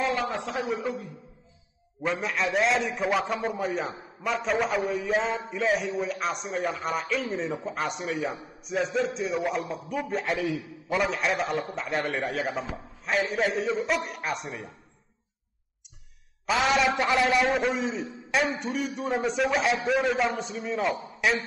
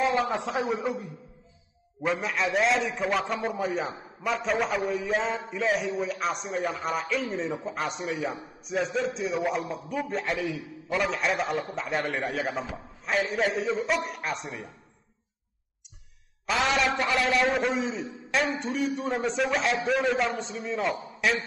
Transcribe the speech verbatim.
الله نسخي والأوجه ومع ذلك وكمر ميان مركا وحويان إلهي ويعاصنيان على علمنا ينكو عاصنيان سياسدرتي هو المغضوب عليه والذي حرد الله كل عذاب اللي رأيك دمبا حيال إلهي أيضا أوكي عاصنيان قال تعالى إلى وحيري أن تريدون مسوحة دون إذا المسلمين أن